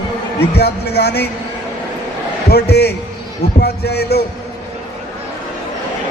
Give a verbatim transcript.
విద్యార్థులు కానీ తోటి ఉపాధ్యాయులు